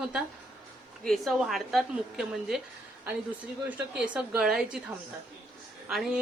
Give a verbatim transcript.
होता, केस वाढतात मुख्य म्हणजे, आणि दुसरी गोष्ट केस गळायची थांबतात. आणि